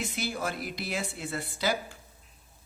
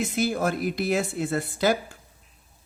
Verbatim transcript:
E T C or E T S is a step